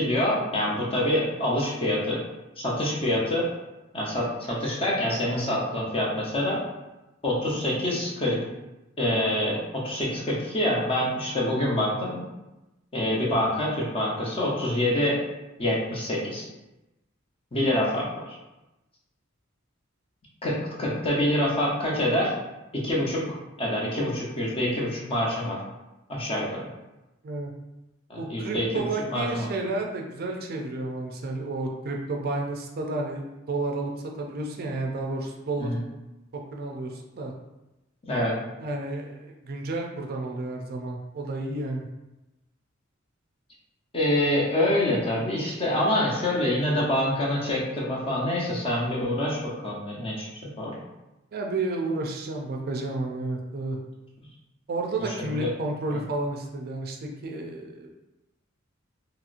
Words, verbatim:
geliyor. Yani bu tabii alış fiyatı, satış fiyatı, yani sat, satış derken senin sattığın fiyat mesela otuz sekiz kırk e, otuz sekiz kırk iki ya, ben işte bugün baktım e, bir banka, Türk Bankası otuz yedi yetmiş sekiz, bir lira fark var. kırk kırkta bir lira fark kaç eder? iki buçuk eder. iki buçuk yüzde iki buçuk marjım var aşağı yukarı. Evet. Bu kriptodaki şeyler de güzel çeviriyor ama mesela o kripto Binance'da da hani dolar alıp satabiliyorsun ya, yani daha doğrusu dolar Hı-hı. token alıyorsun da. Evet. Yani güncel kurdan oluyor her zaman. O da iyi yani. Ee, öyle tabii işte, ama şöyle yine de bankanı çektirme falan, neyse sen bir uğraş bakalım ne, ne çıkacak orada. Ya bir uğraşacağım, bakacağım hani, evet, evet. Orada da kimlik Şimdi kontrolü falan istedi. Yani işte ki